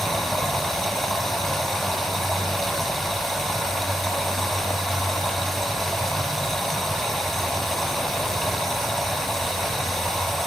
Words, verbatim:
(no speech)